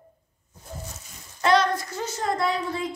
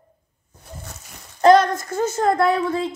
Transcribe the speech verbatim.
Evo da skrušava, daje mu da